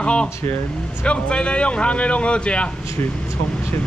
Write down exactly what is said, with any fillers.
以前用真的用行的拢好食。群冲现